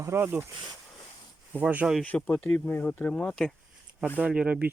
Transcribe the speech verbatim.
Вважаю, що потрібно його тримати, а далі робіть